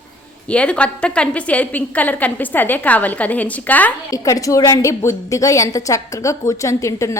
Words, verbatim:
ఏది కొత్తగా కనిపిస్తే ఏది పింక్ కలర్ కనిపిస్తే అదే కావాలి కదా హెన్షిక. ఇక్కడ చూడండి బుద్ధిగా ఎంత చక్కగా కూర్చొని తింటున్నారు.